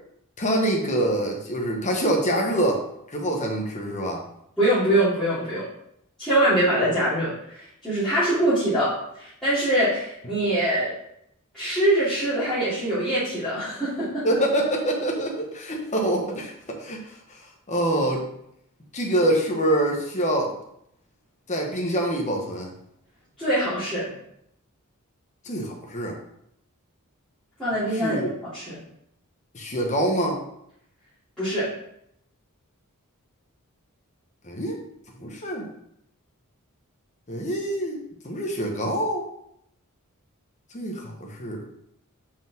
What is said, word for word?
它那个就是它需要加热之后才能吃是吧？不用不用不用不用，千万别把它加热，就是它是固体的，但是你吃着吃着它也是有液体的。哦哦，这个是不是需要在冰箱里保存？最好是最好是放在冰箱里是好吃。雪糕吗？不是。哎，不是，哎，不是雪糕，最好是